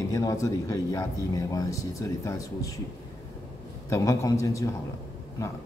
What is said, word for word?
影片的话，这里可以压低没关系，这里带出去，等分空间就好了。那